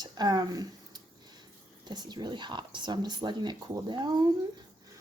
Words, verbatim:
um, this is really hot, so I'm just letting it cool down.